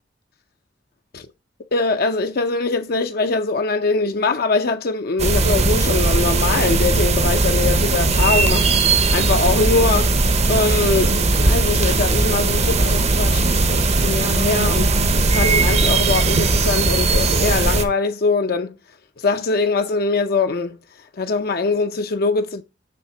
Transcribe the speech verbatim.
Äh, also ich persönlich jetzt nicht, weil ich ja so Online-Dating nicht mache, aber ich hatte, mm, ich hatte auch so schon im normalen Dating-Bereich dann negative Erfahrungen gemacht. Einfach auch nur, ähm, weiß ich nicht, da hat mich mal so ein Typ angequatscht, das ist schon zehn Jahre her und ich fand ihn eigentlich auch überhaupt nicht interessant und äh, eher langweilig so und dann sagte irgendwas in mir so, mm, da hat auch mal irgend so ein Psychologe zu